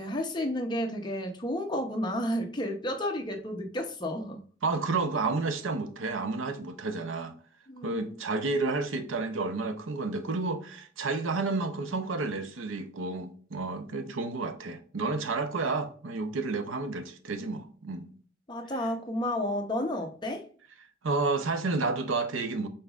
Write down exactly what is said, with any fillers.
할 수 있는 게 되게 좋은 거구나. 이렇게 뼈저리게 또 느꼈어. 아, 그럼 그 아무나 시작 못해. 아무나 하지 못하잖아. 그 음, 자기 일을 할 수 있다는 게 얼마나 큰 건데. 그리고 자기가 하는 만큼 성과를 낼 수도 있고, 어, 그 좋은 것 같아. 너는 잘할 거야. 용기를 내고 하면 되지, 되지 뭐. 음. 맞아, 고마워. 너는 어때? 어, 사실은 나도 너한테 얘기는